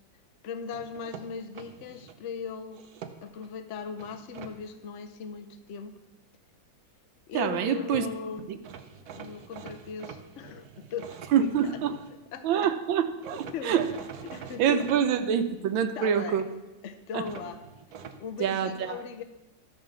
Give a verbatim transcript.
para me dares mais umas dicas para eu aproveitar o máximo, uma vez que não é assim muito tempo. Está bem, eu depois no, digo. No contrapeso. Eu depois eu digo, não te preocupes. Então vá. Um beijo. Tchau, tchau. Obrigada.